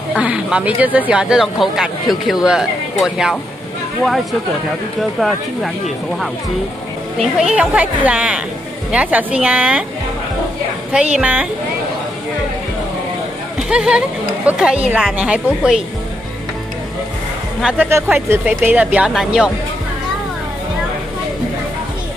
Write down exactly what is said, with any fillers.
啊，妈咪就是喜欢这种口感 Q Q 的果条。我爱吃果条的哥哥竟然也说好吃。你会用筷子啊？你要小心啊，可以吗？不可以啦，你还不会。它这个筷子肥肥的比较难用。